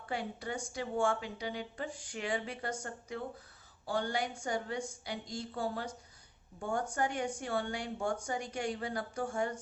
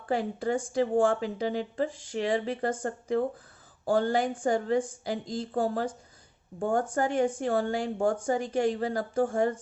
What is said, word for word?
आपका इंटरेस्ट है वो आप इंटरनेट पर शेयर भी कर सकते हो। Online service and e commerce, बहुत सारी ऐसी ऑनलाइन बहुत सारी क्या इवन अब तो हर